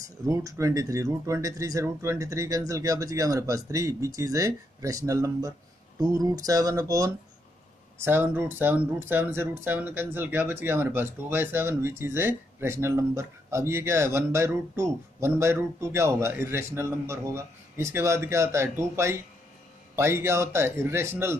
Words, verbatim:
Root twenty three, root twenty three से root twenty three cancel, क्या बच गया हमारे पास three, which is a rational number. To root seven upon seven root seven, root seven से root seven cancel, क्या बच गया हमारे पास two by seven, which is a rational number. अब ये क्या है one by root two, one by root two क्या होगा, इर्रेशनल नंबर होगा। इसके बाद क्या आता है टू पाई, पाई क्या होता है इर्रेशनल,